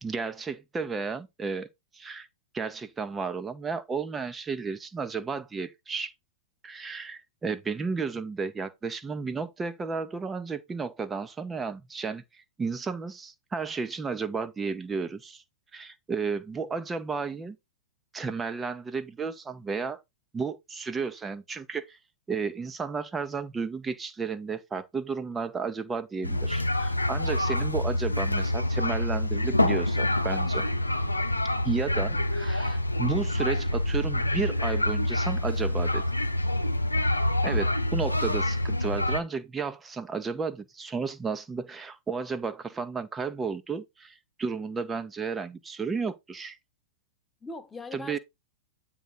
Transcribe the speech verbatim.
Gerçekte veya e, gerçekten var olan veya olmayan şeyler için acaba diyebilir. E, benim gözümde yaklaşımın bir noktaya kadar doğru ancak bir noktadan sonra yanlış. Yani insanız, her şey için acaba diyebiliyoruz. E, bu acabayı temellendirebiliyorsan veya bu sürüyorsa, yani çünkü e, insanlar her zaman duygu geçişlerinde farklı durumlarda acaba diyebilir. Ancak senin bu acaban mesela temellendirilebiliyorsa bence, ya da bu süreç atıyorum bir ay boyunca sen acaba dedin. Evet, bu noktada sıkıntı vardır ancak bir hafta sen acaba dedin. Sonrasında aslında o acaba kafandan kayboldu durumunda bence herhangi bir sorun yoktur. Yok yani ben Tabii